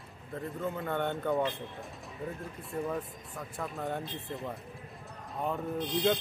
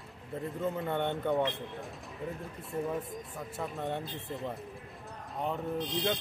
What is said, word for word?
दरिद्रों में नारायण का वास होता है। दरिद्र की सेवा साक्षात नारायण की सेवा है। और विगत